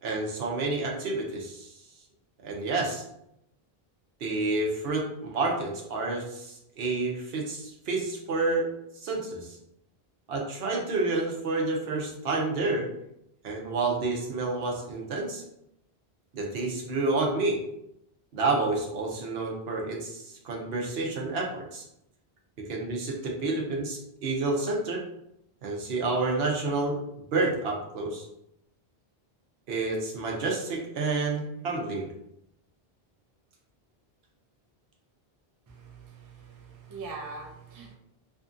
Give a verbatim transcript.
and so many activities. And yes, the fruit markets are a feast, feast for senses. I tried durian for the first time there, and while the smell was intense, the taste grew on me. Davao is also known for its conservation efforts. You can visit the Philippines Eagle Center and see our national bird up close. It's majestic and humbling. Yeah.